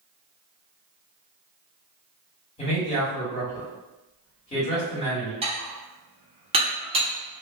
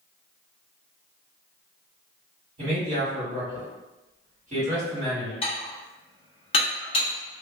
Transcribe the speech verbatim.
He made the offer abruptly. He addressed the man again.